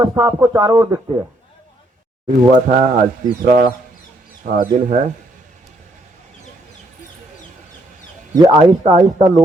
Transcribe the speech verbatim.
रास्ता आपको चारों ओर दिखते हैं। हुआ था आज तीसरा दिन है। ये आहिस्ता आहिस्ता लोग